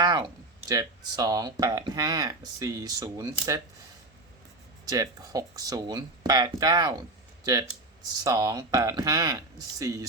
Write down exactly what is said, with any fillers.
เก้า เจ็ด สอง แปด ห้า สี่ ศูนย์เซตเจ็ด หก ศูนย์ แปด เก้า เจ็ด สอง แปด ห้า สี่